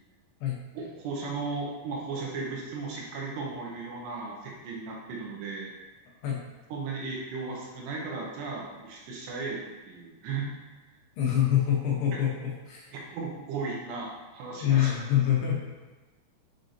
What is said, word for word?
はい。ほ放射能、まあ、放射性物質もしっかりと漏れるような設計になっているので、はい。そんなに影響は少ないから、じゃあ輸出しちゃえっていう、結構強引な話らしいです。